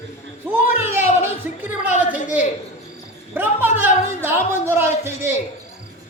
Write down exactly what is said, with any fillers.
சூரியதேவனை சிக்கிரிவனாக செய்தேன், பிரம்மதேவனை தாமோதராக செய்தேன்,